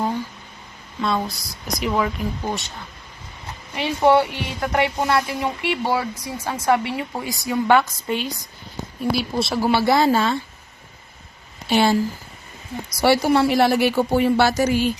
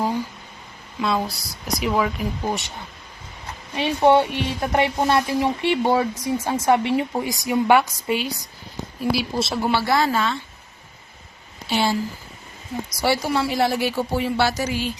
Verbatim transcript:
mouse kasi working po siya. Ngayon po, itatry po natin yung keyboard since ang sabi nyo po is yung backspace. Hindi po siya gumagana. Ayan. So, ito ma'am, ilalagay ko po yung battery.